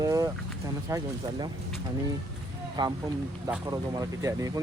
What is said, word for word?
तर त्यांना चहा घेऊन चाललो आणि काम पण दाखवतो तुम्हाला किती आली. पण